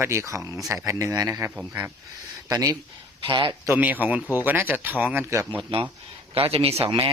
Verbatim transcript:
ข้อดีของสายพันธุ์เนื้อนะครับผมครับตอนนี้แพะตัวเมียของคุณครูก็น่าจะท้องกันเกือบหมดเนาะก็จะมีสองแม่